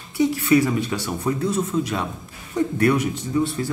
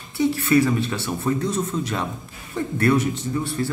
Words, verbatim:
Quem que fez a medicação? Foi Deus ou foi o diabo? Foi Deus, gente. Deus fez